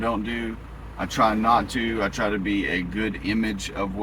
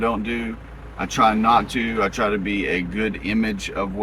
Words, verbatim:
don't do. I try not to. I try to be a good image of what